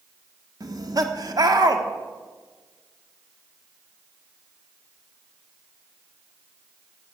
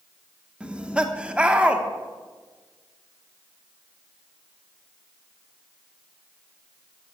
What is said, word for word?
Ow!